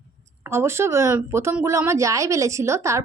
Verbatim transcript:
অবশ্য প্রথমগুলো আমার যাই বেলেছিল, তার